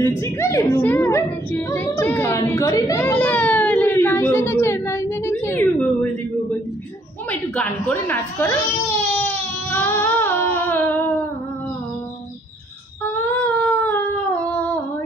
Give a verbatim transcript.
Cikali mo. Gan kari na. নাচতে গেছে নাচতে গেছে বলি বলি ও মা একটু গান করে নাচ করো